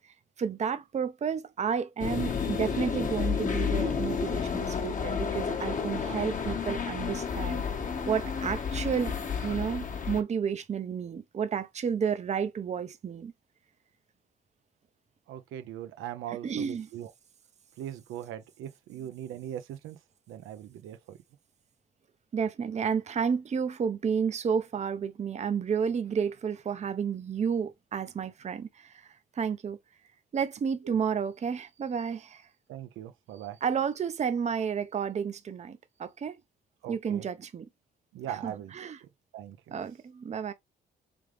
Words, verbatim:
For that purpose, I am definitely going to be the motivational speaker because I can help people understand what actual, you know, motivational mean, what actual the right voice mean. Okay, dude, I am also with you. Please go ahead. If you need any assistance, then I will be there for you. Definitely. And thank you for being so far with me. I'm really grateful for having you as my friend. Thank you. Let's meet tomorrow, okay? Bye bye. Thank you. Bye bye. I'll also send my recordings tonight, okay? You can Okay. judge me. Yeah, I will. Thank you. Okay. Bye bye.